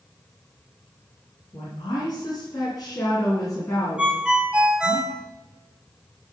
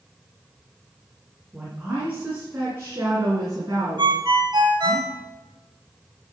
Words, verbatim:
What I suspect Shadow is about... Huh?